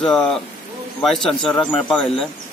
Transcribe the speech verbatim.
vice चांसलराक मेळपाक आयिल्ले